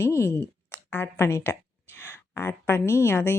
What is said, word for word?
Add பண்ணிட்டேன். Add பண்ணி அதையும்